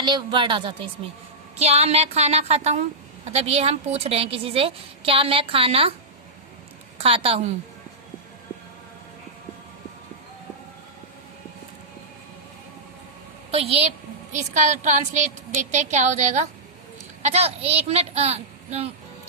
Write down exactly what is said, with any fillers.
वाले वर्ड आ जाते हैं इसमें। क्या मैं खाना खाता हूँ, मतलब ये हम पूछ रहे हैं किसी से, क्या मैं खाना खाता हूँ। तो ये इसका ट्रांसलेट देखते हैं क्या हो जाएगा। अच्छा एक मिनट,